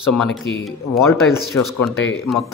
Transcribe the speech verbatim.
so మనకి wall tiles చూసుకుంటే మొత్తం